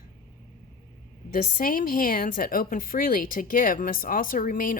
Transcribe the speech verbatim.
The same hands that open freely to give must also remain